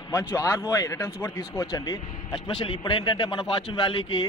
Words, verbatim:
మంచి ROI returns కూడా తీసుకోవచ్చండి. ఎస్పెషల్లీ ఇప్పుడు ఏంటంటే మన ఫార్చ్యూన్ వ్యాలీకి